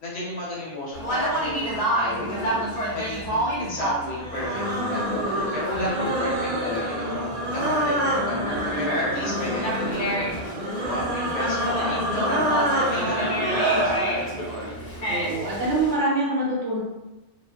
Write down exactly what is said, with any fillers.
Nandiyan yung mga naging emotion Well, I don't want to be his eyes because that was sort of his fault. In some way, perfect. Pero wala po perfect talaga yung pero artist may never cared. And alam mo, marami akong natutunan.